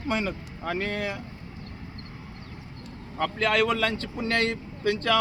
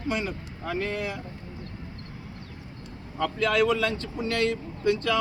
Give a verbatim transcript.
मेहनत आणि आपल्या आईवडिलांची पुण्याई त्यांच्या